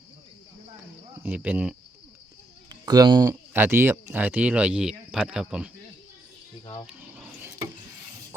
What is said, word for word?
นี่เป็นเครื่องอาทิอาทิรอยหยีบพัดครับผม